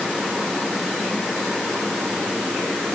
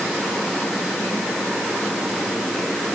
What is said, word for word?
(no speech)